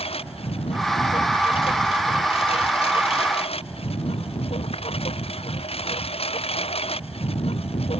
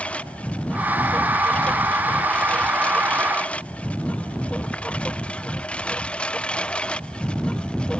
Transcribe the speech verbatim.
(no speech)